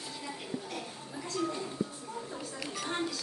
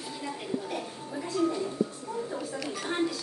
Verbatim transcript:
になってるので、昔みたいにどうしたのかなって